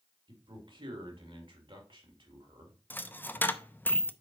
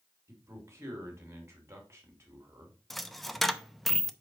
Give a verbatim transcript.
He procured an introduction to her.